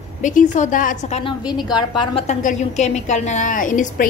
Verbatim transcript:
baking soda at saka ng vinegar para matanggal yung chemical na in-spray